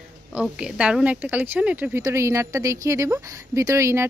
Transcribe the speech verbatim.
ওকে, দারুণ একটা কালেকশন। এটার ভিতরে ইনারটা দেখিয়ে দেবো। ভিতরে ইনার